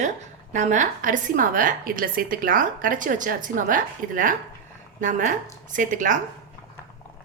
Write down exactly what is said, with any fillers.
நாம் அரிசி மாவை இதில் சேர்த்துக்கலாம். கரைச்சி வச்ச அரிசி மாவை இதில் நாம் சேர்த்துக்கலாம்.